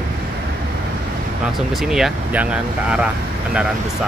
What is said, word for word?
Langsung ke sini ya, jangan ke arah kendaraan besar.